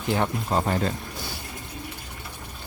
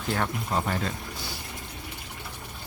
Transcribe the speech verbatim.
โอเคครับขออภัยด้วย